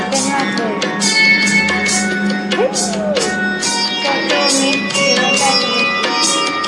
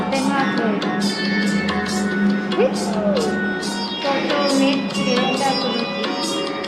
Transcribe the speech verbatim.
เป็นมากเลยก็จะมีกี่รายได้